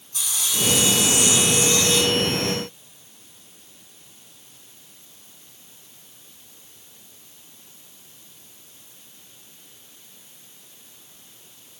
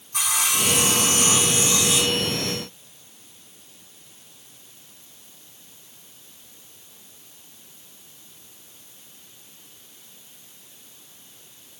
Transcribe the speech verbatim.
(no speech)